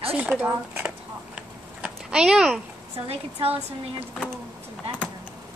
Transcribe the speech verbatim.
Super dog. I know. So they could tell us when they had to go to the bathroom.